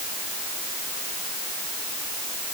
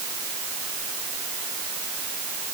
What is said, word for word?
(no speech)